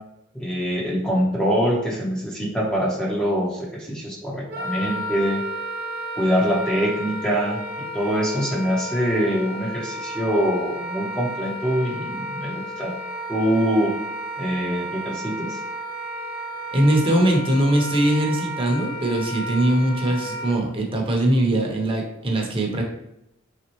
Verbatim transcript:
eh, el control que se necesita para hacer los ejercicios correctamente, cuidar la técnica y todo eso se me hace un ejercicio muy completo y me gusta. ¿Tú eh, te ejercitas? En este momento no me estoy ejercitando, pero sí he tenido muchas como etapas de mi vida en la, en las que he practicado